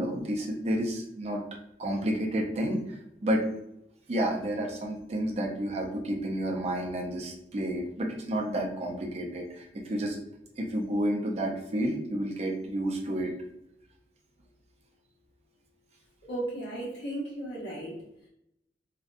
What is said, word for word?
this there is not complicated thing, but yeah, there are some things that you have to keep in your mind and just play it, but it's not that complicated. If you just if you go into that field, you will get used to it. Okay, I think you are right.